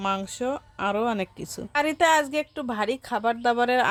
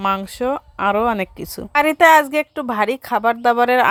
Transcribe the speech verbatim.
মাংস আরও অনেক কিছু। বাড়িতে আজকে একটু ভারী খাবার দাবারের